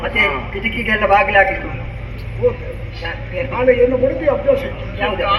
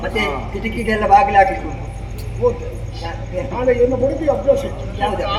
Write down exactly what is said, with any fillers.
ಮತ್ತೆ ಕಿಟಕಿಗೆಲ್ಲ ಬಾಗಿಲು ಹಾಕಿದ್ರು. ಆಗ ಏನು ಕೊಡುತ್ತೀವಿ ಅಭ್ಯಾಸ